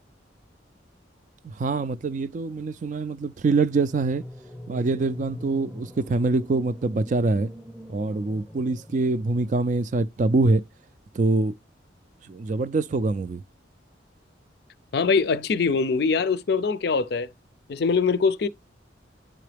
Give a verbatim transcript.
हाँ मतलब ये तो मैंने सुना है, मतलब थ्रिलर जैसा है। अजय देवगन तो उसके फैमिली को मतलब बचा रहा है, और वो पुलिस के भूमिका में शायद तब्बू है, तो जबरदस्त होगा मूवी। हाँ भाई, अच्छी थी वो मूवी यार। उसमें बताऊँ क्या होता है, जैसे मतलब मेरे को उसकी